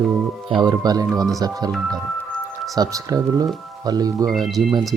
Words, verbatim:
యాభై రూపాయలు అండి, వంద సబ్స్క్రైబర్లు ఉంటారు. సబ్స్క్రైబర్లు వాళ్ళు జీమెయిల్